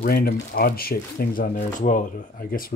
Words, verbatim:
random odd shaped things on there as well. I guess